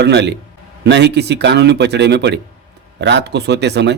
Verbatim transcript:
न ले, न ही किसी कानूनी पचड़े में पड़े। रात को सोते समय